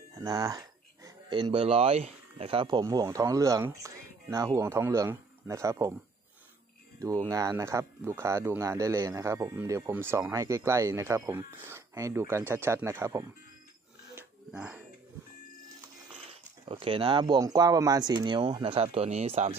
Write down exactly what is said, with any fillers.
นะเอ็นเบอร์ร้อยนะครับผมห่วงทองเหลืองนะห่วงทองเหลืองนะครับผมดูงานนะครับลูกค้าดูงานได้เลยนะครับผมเดี๋ยวผมส่องให้ใกล้ๆนะครับผมให้ดูกันชัดๆนะครับผมนะโอเคนะบ่วงกว้างประมาณสี่นิ้วนะครับตัวนี้สาม